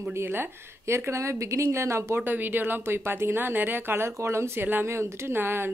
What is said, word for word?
முடியல. ஏற்கனவே பிகினிங்ல நான் போட்ட வீடியோலாம் போய் பாத்தீங்கன்னா நிறைய கலர் காலம்ஸ் எல்லாமே வந்துட்டு நான்